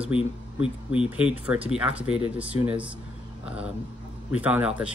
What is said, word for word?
We, we, we paid for it to be activated as soon as um, we found out that she